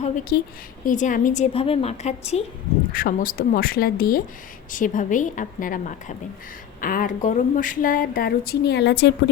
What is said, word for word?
হবে কি, এই যে আমি যেভাবে মাখাচ্ছি সমস্ত মশলা দিয়ে সেভাবেই আপনারা মাখাবেন। আর গরম মশলা, দারুচিনি, এলাচের